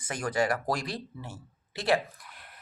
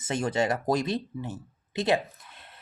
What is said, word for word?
सही हो जाएगा, कोई भी नहीं। ठीक है,